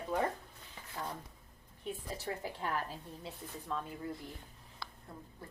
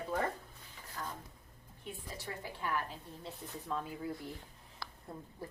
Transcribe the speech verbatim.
Blur. Um, he's a terrific cat, and he misses his mommy Ruby, whom, with